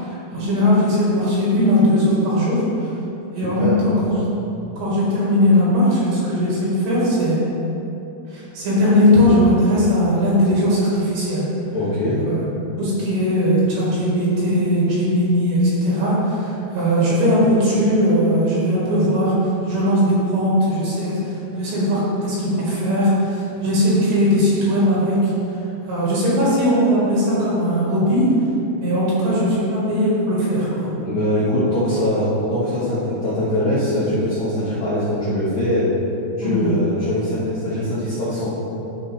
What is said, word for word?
En général, j'essaie de marcher une à deux heures par jour. Et en même temps, quand, quand j'ai terminé la marche, ce que j'essaie de faire, c'est... Ces derniers temps, je m'intéresse à l'intelligence artificielle. Ok. Euh, tout ce qui est euh, ChatGPT, Gemini, et cetera. Euh, je vais un peu dessus, euh, je vais un peu voir, je lance des prompts, j'essaie, j'essaie de voir qu'est-ce qu'il peut faire, j'essaie de créer des sites web avec. Euh, je ne sais pas si on va appeler ça comme un hobby, mais en tout cas, je ne suis pas payé pour le faire. Ben écoute, tant que ça, tant que ça, ça t'intéresse, je me sens à l'aise quand je le fais, je, je, j'ai une certaine satisfaction.